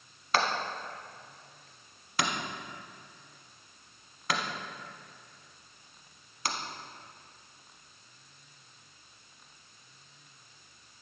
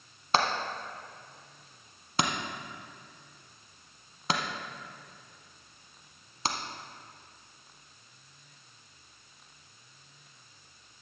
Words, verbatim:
(no speech)